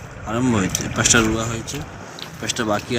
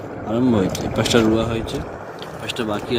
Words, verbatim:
আরম্ভ হয়েছে, পাঁচটা রুয়া হয়েছে, পাঁচটা বাকি।